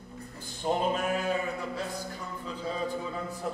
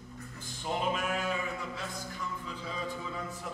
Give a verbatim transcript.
The solemn air and the best comforter to an unsettled